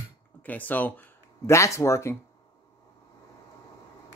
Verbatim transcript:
Okay, so that's working.